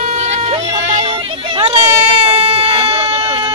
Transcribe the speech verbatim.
Hooray!